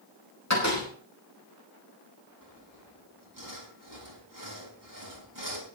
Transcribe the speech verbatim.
(no speech)